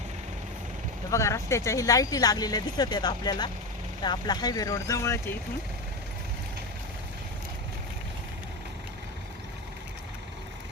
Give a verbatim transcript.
बघा रस्त्याच्याही लाईटी लागलेल्या दिसत आहेत आपल्याला. तर आपला हायवे रोड जवळच आहे इथून.